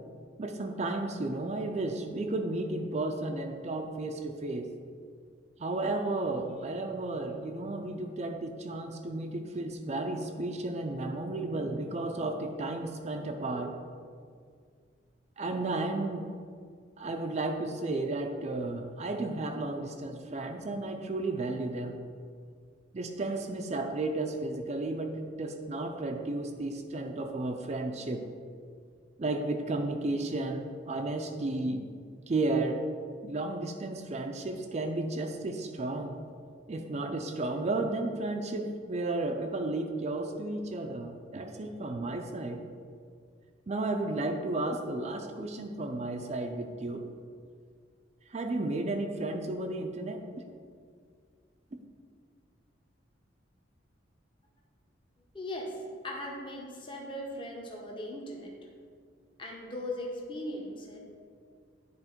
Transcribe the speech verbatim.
But sometimes, you know, I wish we could meet in person and talk face to face. However, wherever, you know, we do get the chance to meet, it feels very special and memorable because of the time spent apart. At the end, I would like to say that uh, I do have long distance friends and I truly value them. Distance may separate us physically, but it does not reduce the strength of our friendship. Like with communication, honesty, care, long distance friendships can be just as strong, if not stronger, than friendships where people leave chaos to each other. That's it from my side. Now, I would like to ask the last question from my side with you. Have you made any friends over the internet? Yes, I have made several friends over the internet, and those experiences